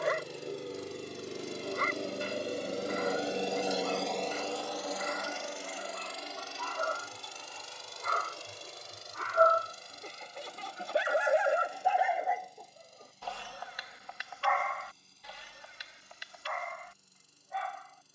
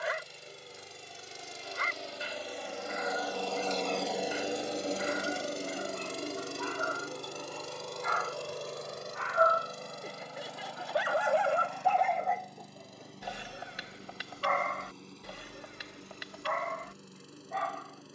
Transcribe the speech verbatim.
(no speech)